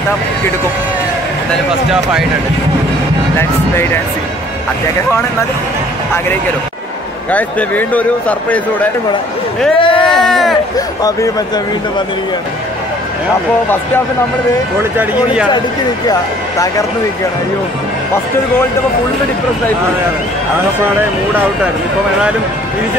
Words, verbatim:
എടുക്കും. എന്തായാലും first half ആയിട്ടുണ്ട്. Let's wait and see. അത്യാഗ്രഹമാണ്, എന്നാലും ആഗ്രഹിക്കലോ. ഗൈസ് വീണ്ടും ഒരു സർപ്രൈസ് കൂടെ അഭിമച്ച വീണ്ടും വന്നിരിക്കുകയാണ്. അപ്പോൾ ഫസ്റ്റ് ഹാഫ് നമ്മളിത് പൊളിച്ചടിക്ക് നിൽക്കുക, തകർന്ന് നിൽക്കുകയാണ്. അയ്യോ ഫസ്റ്റ് ഒരു ഗോൾ ഇട്ടപ്പോൾ ഫുള്ള് ഡിപ്രസ്ഡ് ആയി. അതൊക്കെ മൂഡ് ഔട്ടായിരുന്നു. ഇപ്പം ഏതായാലും